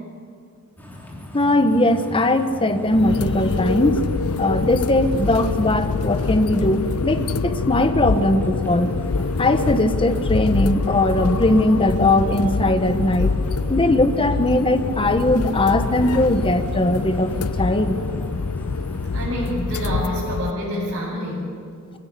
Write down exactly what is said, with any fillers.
Uh, yes, I've said them multiple times. Uh, they say, dogs bark, what can we do? Like, it's my problem to solve. I suggested training or uh, bringing the dog inside at night. They looked at me like I would ask them to get uh, rid of the child. I mean, the dog is probably their family.